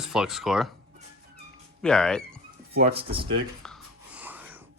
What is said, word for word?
Flux core. Be alright. Flux the stick.